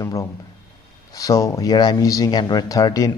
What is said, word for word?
ROM. So here I'm using Android thirteen